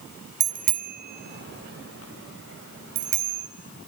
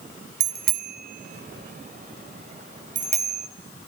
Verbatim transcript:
(no speech)